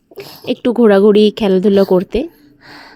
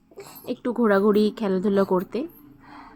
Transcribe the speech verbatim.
একটু ঘোরাঘুরি খেলাধুলা করতে।